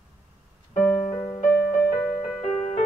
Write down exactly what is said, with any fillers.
(no speech)